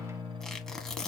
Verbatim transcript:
(no speech)